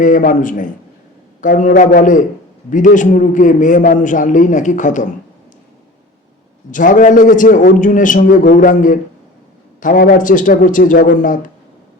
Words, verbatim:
মেয়ে মানুষ নেই, কারণ ওরা বলে বিদেশ মুলুকে মেয়ে মানুষ আনলেই নাকি খতম। ঝগড়া লেগেছে অর্জুনের সঙ্গে গৌরাঙ্গের, থামাবার চেষ্টা করছে জগন্নাথ।